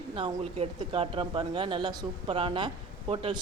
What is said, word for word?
நான் உங்களுக்கு எடுத்து காட்டுறேன் பாருங்கள். நல்லா சூப்பரான ஹோட்டல்